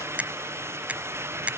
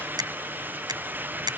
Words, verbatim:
(no speech)